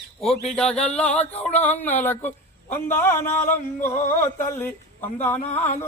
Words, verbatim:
ఓపిక గల్లా కౌడన్నలకు వందనాలమ్మో తల్లి వందనాలు.